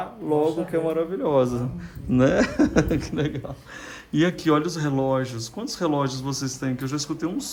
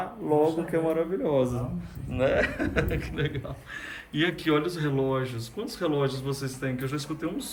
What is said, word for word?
logo que é maravilhosa, né? Que legal. E aqui, olha os relógios. Quantos relógios vocês têm? Que eu já escutei uns